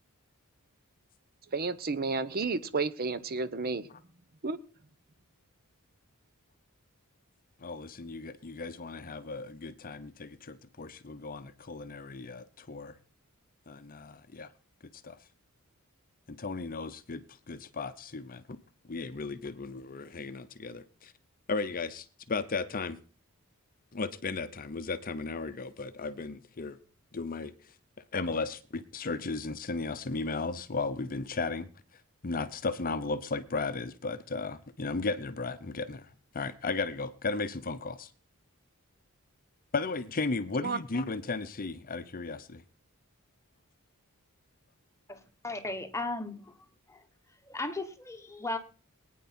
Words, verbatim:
Fancy, man. He eats way fancier than me. Whoop. Oh, listen, you you guys want to have a good time, you take a trip to Portugal, go on a culinary uh, tour, and uh, yeah, good stuff. And Tony knows good good spots too, man. We ate really good when we were hanging out together. All right, you guys, it's about that time. Well, it's been that time. It was that time an hour ago, but I've been here doing my M L S searches and sending out some emails while we've been chatting. I'm not stuffing envelopes like Brad is, but uh, you know, I'm getting there, Brad. I'm getting there. All right, I got to go. Got to make some phone calls. By the way, Jamie, what do you do in Tennessee, out of curiosity? Sorry, um, I'm just, well,